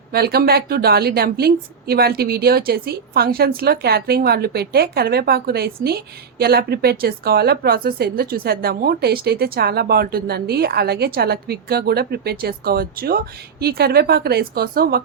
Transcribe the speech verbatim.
Welcome back to Dolly dumplings. ఇవాల్టి video వచ్చేసి ఫంక్షన్స్లో క్యాటరింగ్ వాళ్ళు పెట్టే కరివేపాకు రైస్ని ఎలా ప్రిపేర్ చేసుకోవాలో ప్రాసెస్ ఏందో చూసేద్దాము. టేస్ట్ అయితే చాలా బాగుంటుందండి, అలాగే చాలా క్విక్గా కూడా ప్రిపేర్ చేసుకోవచ్చు. ఈ కరివేపాకు రైస్ కోసం ఒక